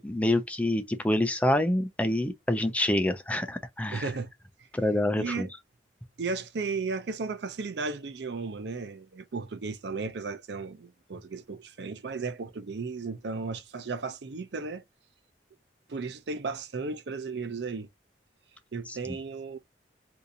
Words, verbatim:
meio que, tipo, eles saem, aí a gente chega para dar o reforço. E, e acho que tem a questão da facilidade do idioma, né? É português também, apesar de ser um português um pouco diferente, mas é português, então acho que já facilita, né? Por isso tem bastante brasileiros aí. Eu Sim. tenho